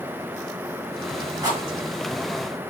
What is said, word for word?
(no speech)